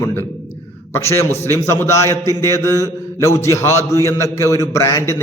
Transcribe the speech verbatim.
ഉണ്ട്. പക്ഷേ മുസ്ലിം സമുദായത്തിൻ്റെത് ലവ് ജിഹാദ് എന്നൊക്കെ ഒരു ബ്രാൻഡ്